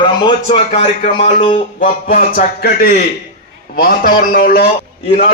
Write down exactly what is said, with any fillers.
బ్రహ్మోత్సవ కార్యక్రమాలు గొప్ప చక్కటి వాతావరణంలో ఈనాడు